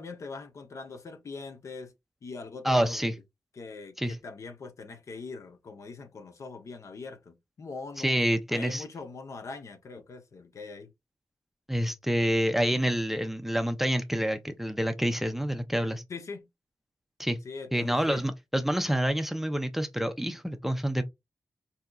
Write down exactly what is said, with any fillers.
también te vas encontrando serpientes y algo Ah, sí, que, que sí, también pues tenés que ir, como dicen, con los ojos bien abiertos. Monos, sí, ahí hay tienes, mucho mono araña, creo que es el que hay ahí. este, ahí en el, en la montaña el que, la- que- de la que dices, ¿no? De la que hablas. Sí, sí, Sí, sí, sí, no, los, entonces, mo- los monos arañas son muy bonitos, pero híjole, cómo son de